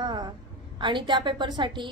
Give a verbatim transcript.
आणि त्या पेपरसाठी